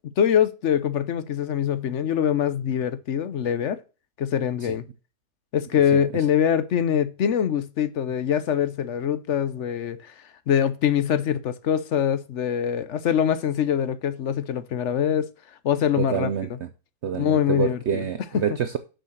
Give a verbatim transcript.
Tú y yo eh, compartimos quizás esa misma opinión. Yo lo veo más divertido, levear, que hacer Sí, endgame. Es sí, que el es, levear tiene, tiene un gustito de ya saberse las rutas, de, de optimizar ciertas cosas, de hacerlo más sencillo de lo que es- lo has hecho la primera vez, o hacerlo más rápido. totalmente, Muy, totalmente, muy divertido. porque de hecho eso.